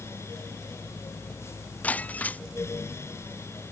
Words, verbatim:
(no speech)